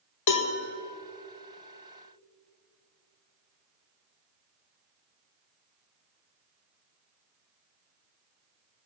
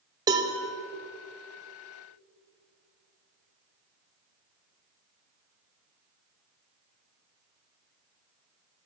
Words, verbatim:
(no speech)